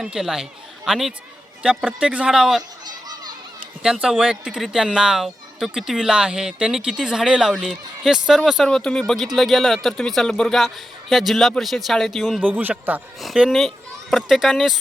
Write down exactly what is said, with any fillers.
केलं आहे आणि त्या प्रत्येक झाडावर त्यांचं वैयक्तिकरित्या नाव, तो कितवीला आहे, त्यांनी किती झाडे लावलीत, हे सर्व सर्व तुम्ही बघितलं गेलं तर तुम्ही चलबुर्गा ह्या जिल्हा परिषद शाळेत येऊन बघू शकता. त्यांनी प्रत्येकाने